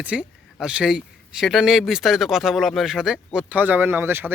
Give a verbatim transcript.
আর সেই সেটা নিয়ে বিস্তারিত কথা বলবো আপনাদের সাথে। কোথাও যাবেন না, আমাদের সাথে